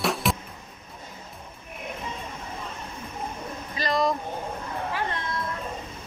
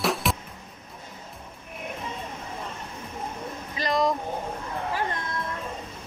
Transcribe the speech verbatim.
Hello.